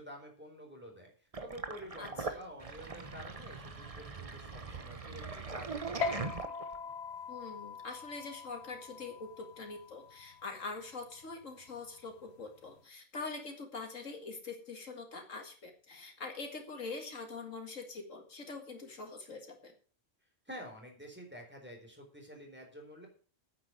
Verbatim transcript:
দামে পণ্যগুলো দেয়, তবে পরিবহন বা অনিয়মের কারণে হুম আসলে এই যে সরকার যদি উদ্যোগটা নিত আর আরো স্বচ্ছ এবং সহজলভ্য হতো, তাহলে কিন্তু বাজারে স্থিতিশীলতা আসবে। আর এতে করে সাধারণ মানুষের জীবন সেটাও কিন্তু সহজ হয়ে যাবে। হ্যাঁ, অনেক দেশেই দেখা যায় যে শক্তিশালী ন্যায্য মূল্যে